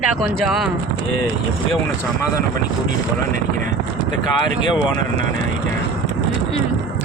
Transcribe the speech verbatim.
கொஞ்சம் எப்படியோ உன்னை சமாதானம் பண்ணி கூட்டிகிட்டு போகலான்னு நினைக்கிறேன். இந்த காருக்கே ஓனர் நான் ஆகிட்டேன்.